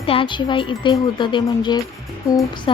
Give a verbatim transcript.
त्याशिवाय इथे होतं ते म्हणजे खूप सा